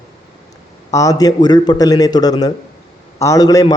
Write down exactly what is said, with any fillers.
ആദ്യ ഉരുൾപൊട്ടലിനെ തുടർന്ന് ആളുകളെ